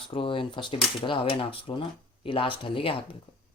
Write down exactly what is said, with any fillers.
Screw ಏನು ಫಸ್ಟಿಗೆ ಬಿಚ್ಚಿದ್ದಲ್ಲ ಅವೇ ನಾಲ್ಕು ಸ್ಕ್ರೂನ ಈ ಲಾಸ್ಟ್ ಹಲ್ಲಿಗೆ ಹಾಕಬೇಕು.